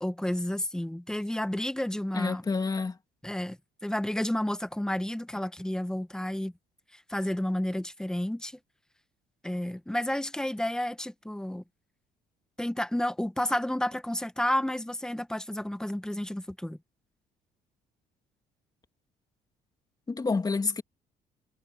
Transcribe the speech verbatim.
ou coisas assim. Teve a briga de Era uma, pela. é, teve a briga de uma moça com o marido que ela queria voltar e fazer de uma maneira diferente. É, mas acho que a ideia é tipo tentar, não, o passado não dá pra consertar, mas você ainda pode fazer alguma coisa no presente e no futuro. Muito bom, pela descrição.